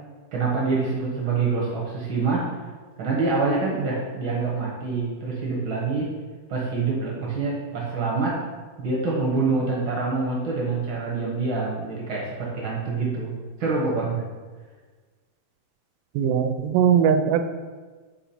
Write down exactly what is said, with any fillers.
Kenapa dia disebut sebagai Ghost of Tsushima? Karena dia awalnya kan udah dianggap mati, terus hidup lagi. Pas hidup, maksudnya pas selamat, dia tuh membunuh tentara Mongol tuh dengan cara diam-diam, jadi kayak seperti hantu gitu. Seru pokoknya. Iya, aku ngeliat